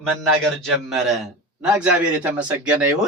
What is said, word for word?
መናገር ጀመረ እና እግዚአብሔር የተመሰገነ ይሁን።